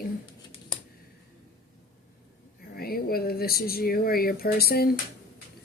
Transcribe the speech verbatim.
Alright, whether this is you or your person,